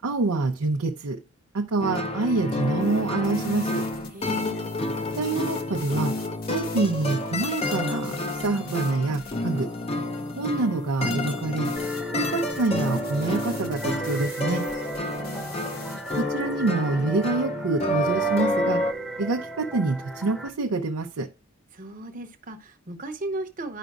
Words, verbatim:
青は純血、赤は愛や頭脳を表します。北ヨーロッパではタイピーに細やかな草花や家具、門などが描かれ、光感や細やかさが特徴ですね。こちらにも揺れがよく登場しますが、描き方に土地の個性が出ます。そうですか。昔の人は